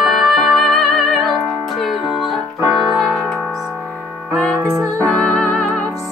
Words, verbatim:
(no speech)